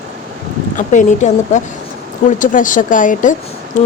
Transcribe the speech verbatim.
അപ്പോൾ എണീറ്റ് വന്നിപ്പോൾ കുളിച്ച് ഫ്രഷൊക്കെ ആയിട്ട്